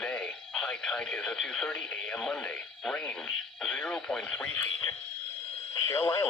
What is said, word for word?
Bay. High tide is at two thirty a m Monday. Range zero point three feet. Shell Island.